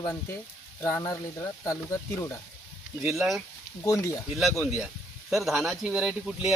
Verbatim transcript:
बनते, राहणार लेदळा, तालुका तिरोडा, जिल्हा गोंदिया. जिल्हा गोंदिया. सर धानाची व्हेरायटी कुठली आहे?